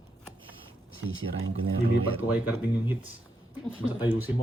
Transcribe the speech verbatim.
Sisirain ko na yung... Lilipat ko kay Carding yung hits. Basta tayusin mo.